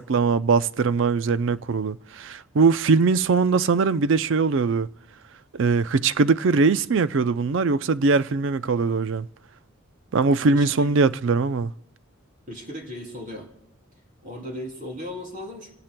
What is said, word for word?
saklama, bastırma üzerine kurulu. Bu filmin sonunda sanırım bir de şey oluyordu. Ee, Hıçkıdık'ı reis mi yapıyordu bunlar yoksa diğer filme mi kalıyordu hocam? Ben bu filmin sonu Hıçkırık, diye hatırlıyorum ama. Hıçkırık reis oluyor. Orada reis oluyor olması lazım.